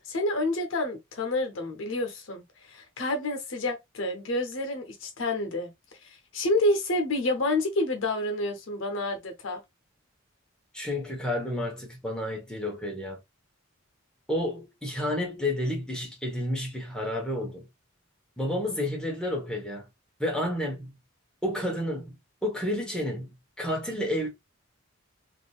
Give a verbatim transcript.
Seni önceden tanırdım biliyorsun. Kalbin sıcaktı, gözlerin içtendi. Şimdi ise bir yabancı gibi davranıyorsun bana adeta. Çünkü kalbim artık bana ait değil Ofelia. O ihanetle delik deşik edilmiş bir harabe oldu. Babamı zehirlediler Ofelia. Ve annem o kadının, o kraliçenin katille ev...